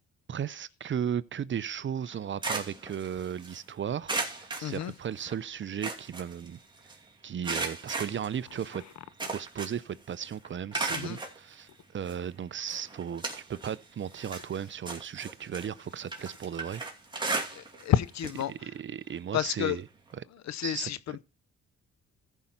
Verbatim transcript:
Presque que des choses en rapport avec euh, l'histoire. C'est mmh. à peu près le seul sujet qui m'a... Qui, euh, parce que lire un livre, tu vois, faut, être, faut se poser, faut être patient quand même, c'est bon. Euh, donc faut, tu peux pas te mentir à toi-même sur le sujet que tu vas lire, faut que ça te plaise pour de vrai. Effectivement. Et, et moi, parce c'est... que, ouais, c'est si je peux me